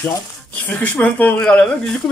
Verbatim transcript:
Je fais que je peux même pas ouvrir à l'aveugle, du coup.